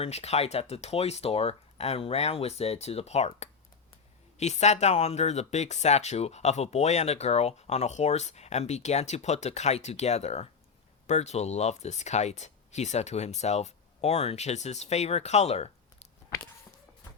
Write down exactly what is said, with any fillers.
orange kite at the toy store and ran with it to the park. He sat down under the big statue of a boy and a girl on a horse and began to put the kite together. Birds will love this kite, he said to himself. Orange is his favorite color.